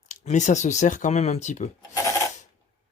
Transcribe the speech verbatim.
Mais ça se serre quand même un petit peu.